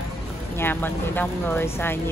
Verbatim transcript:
Nhà mình thì đông người xài nhiều.